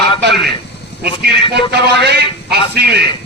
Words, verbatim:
बहत्तर में, उसकी रिपोर्ट कब आ गई? अस्सी में।